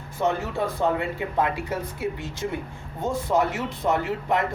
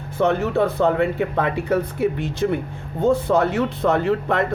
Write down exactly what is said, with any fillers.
solute और solvent के particles के बीच में वो सॉल्यूट सॉल्यूट पार्ट